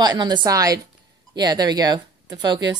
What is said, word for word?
button on the side. Yeah, there we go. The focus.